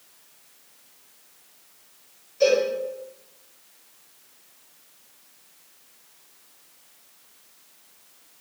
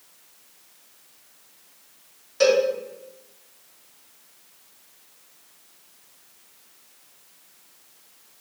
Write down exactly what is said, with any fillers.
(no speech)